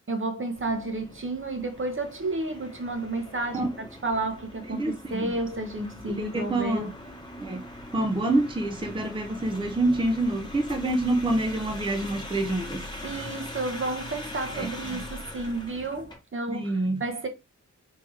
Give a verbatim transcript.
Eu vou pensar direitinho e depois eu te ligo, te mando mensagem para te falar o que, que aconteceu, se a gente se liga com, é, com uma boa notícia. Eu quero ver vocês dois juntinhos de novo. Quem sabe a gente não planeja uma viagem nós três juntas? Isso, vamos pensar sobre é. isso sim, viu? Então, sim. vai ser...